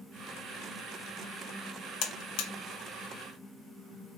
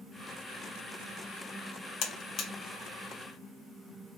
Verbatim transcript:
(no speech)